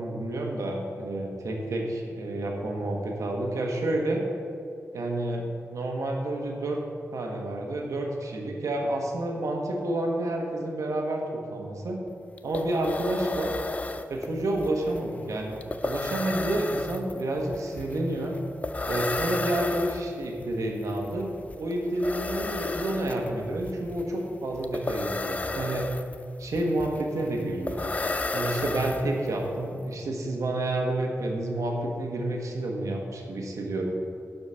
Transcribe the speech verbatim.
Bilmiyorum da, eee, tek tek, eee, yapma muhabbeti aldık. Ya, şöyle, yani, normalde hoca dört tane verdi ve dört kişiydik. Ya, aslında mantıklı olan herkesin beraber toplaması ama bir arkadaşla, ya, çocuğa ulaşamadık. Yani, ulaşamayınca insan birazcık sinirleniyor. Eee, sonra bir arkadaş, işte, ipleri eline aldı. O ipleri eline alınca biz ona yardım ediyoruz. Çünkü o çok fazla detaya giriyor. Hani, şey muhabbetine de giriyor. Hani, işte, ben tek yaptım, işte, siz bana yardım etmediniz muhabbetine girmek için de bunu yapmış gibi hissediyorum.